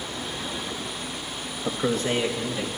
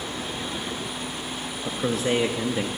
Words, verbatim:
A prosaic ending.